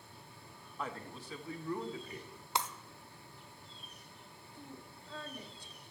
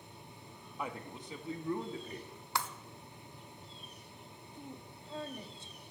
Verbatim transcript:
I think it will simply ruin the paper. You earned it.